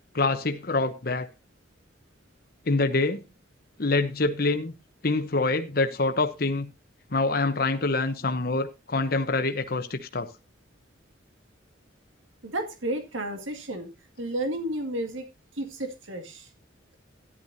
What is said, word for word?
classic rock back in the day, Led Zeppelin, Pink Floyd, that sort of thing. Now I am trying to learn some more contemporary acoustic stuff. That's great transition. Learning new music keeps it fresh.